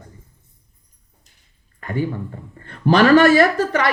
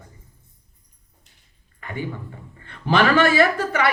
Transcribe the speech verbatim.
అది మంత్రం. మనలో ఏత్తు త్రాగి